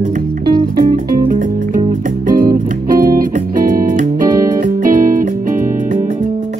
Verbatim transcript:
(no speech)